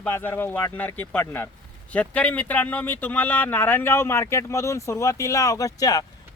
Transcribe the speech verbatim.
बाजारभाव वाढणार की पडणार? शेतकरी मित्रांनो, मी तुम्हाला नारायणगाव मार्केटमधून सुरुवातीला ऑगस्टच्या